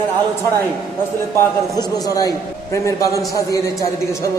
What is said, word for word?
আলো ছড়াই, রাসূলের পাকের খুশবু ছড়াই, প্রেমের বাগান সাজিয়ে দেয় চারিদিকে।